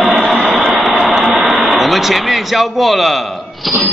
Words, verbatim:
我们前面教过了，